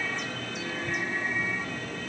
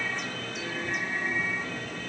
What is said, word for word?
(no speech)